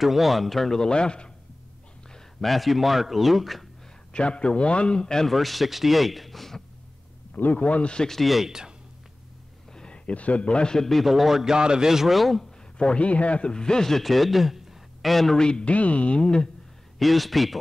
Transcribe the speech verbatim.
one, turn to the left. Matthew, Mark, Luke, chapter one and verse sixty-eight. Luke one sixty-eight. It said, "Blessed be the Lord God of Israel, for he hath visited and redeemed his people."